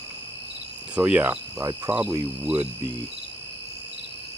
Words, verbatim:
So yeah, I probably would be